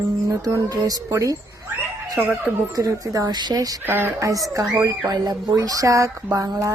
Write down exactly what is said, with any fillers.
নতুন ড্রেস পরি সবার তো ভক্তি ভক্তি দেওয়া শেষ, কারণ আজ কাহল পয়লা বৈশাখ বাংলা